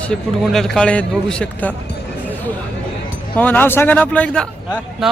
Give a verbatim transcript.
शेपूट गुंडार काळे आहेत बघू शकता. हो नाव सांगा ना आपलं एकदा. नाव